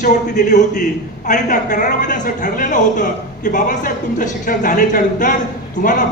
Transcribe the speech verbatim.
वरती दिली होती आणि त्या करारामध्ये असं ठरलेलं होतं की बाबासाहेब तुमचं शिक्षण झाल्याच्या नंतर तुम्हाला